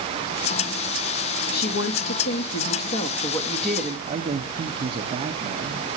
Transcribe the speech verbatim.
She wants to thank you herself for what you did. And I don't think he's a bad man.